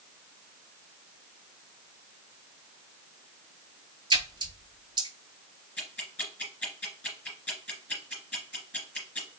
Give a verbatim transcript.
(no speech)